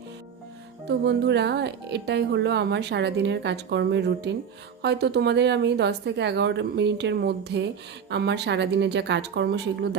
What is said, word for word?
তো বন্ধুরা, এটাই হলো আমার সারাদিনের কাজকর্মের রুটিন। হয়তো তোমাদের আমি দশ থেকে এগারো মিনিটের মধ্যে আমার সারাদিনের যা কাজকর্ম সেগুলো